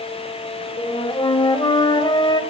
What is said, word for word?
(no speech)